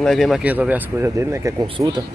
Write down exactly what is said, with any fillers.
Nós viemos aqui resolver as coisas dele, né? Que é consulta.